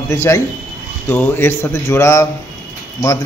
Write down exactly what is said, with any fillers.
বাঁধতে চাই। তো এর সাথে জোড়া বাঁধ